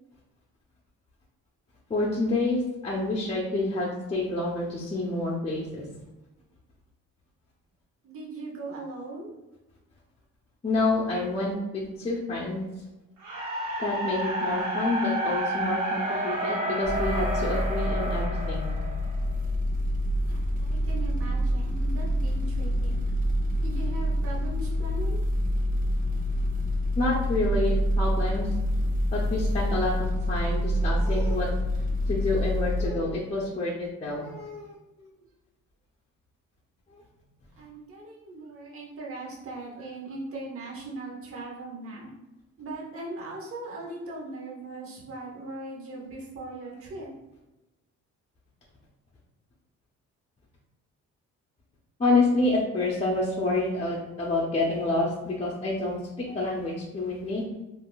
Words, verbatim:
fourteen days? I wish I could have stayed longer to see more places. No, I went with two friends. That made it more fun but also more complicated because we had to agree on everything. I can imagine that being tricky. Did you have problems planning? Not really problems, but we spent a lot of time discussing what to do and where to go. It was worth it though. I'm getting more interested in international travel now. But I'm also a little nervous. What worried you before your trip? Honestly, at first I was worried out about getting lost because I don't speak the language fluently.